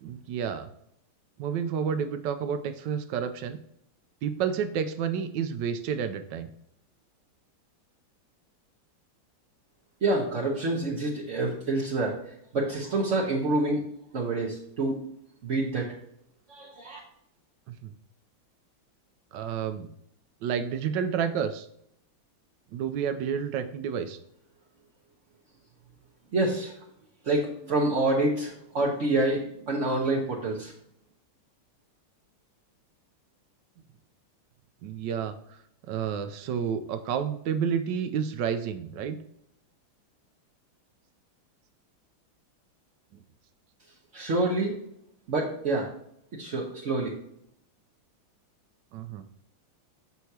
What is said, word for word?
Yeah. Moving forward, if we talk about tax versus corruption, people say tax money is wasted at that time. Yeah, corruption exists ev- elsewhere, but systems are improving nowadays to beat that. Mhm. Um, like digital trackers. Do we have digital tracking device? Yes, like from audits, R T I, and online portals. Yeah. Uh, so accountability is rising, right? Surely, but yeah, it's sure, slowly. Uh-huh.